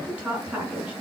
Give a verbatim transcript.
Top package.